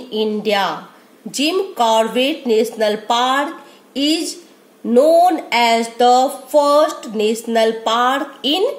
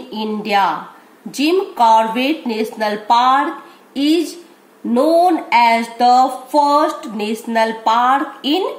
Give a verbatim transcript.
India. Jim Corbett National Park is known as the first national park in